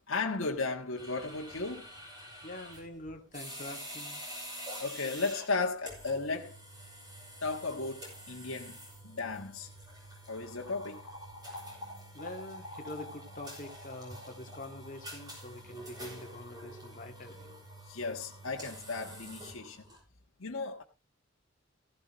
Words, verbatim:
I'm good, I'm good. What about you? Yeah, I'm doing good. Thanks for asking. Okay, let's ask, uh, let talk about Indian dance. How is the topic? Well, it was a good topic uh, for this conversation, so we can begin the conversation right away. Yes, I can start the initiation. You know,